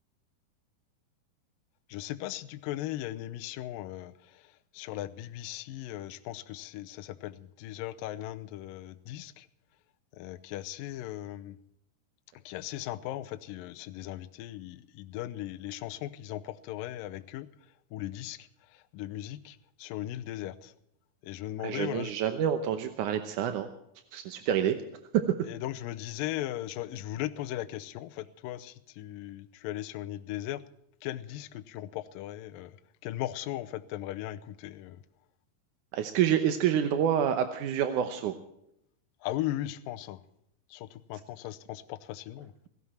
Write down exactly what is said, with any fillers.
Je sais pas si tu connais, il y a une émission euh, sur la B B C, euh, je pense que c'est, ça s'appelle Desert Island euh, Disc, euh, qui est assez, euh, qui est assez sympa. En fait, il- euh, c'est des invités, ils, ils donnent les, les chansons qu'ils emporteraient avec eux, ou les disques de musique, sur une île déserte. Et je me Ah, demandais, j'avais voilà, jamais entendu parler de ça, non? C'est une super idée. et donc je me disais, euh, je, je voulais te poser la question, en fait, toi, si tu, tu allais sur une île déserte, quel disque tu emporterais, euh, quel morceau, en fait, t'aimerais bien écouter euh Est-ce que j'ai, est-ce que j'ai le droit à, à plusieurs morceaux? Ah oui, oui, oui, je pense, hein. Surtout que maintenant, ça se transporte facilement.